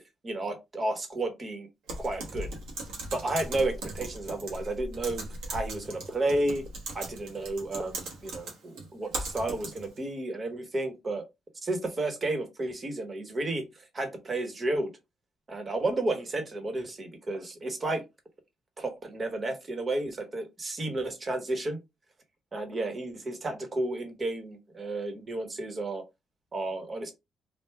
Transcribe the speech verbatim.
you know, our, our squad being quite good. But I had no expectations otherwise. I didn't know how he was going to play. I didn't know, um, you know, what the style was going to be and everything. But since the first game of pre-season, like, he's really had the players drilled. And I wonder what he said to them, honestly, because it's like Klopp never left in a way. It's like the seamless transition. And yeah, he's, his tactical in-game uh, nuances are, are honestly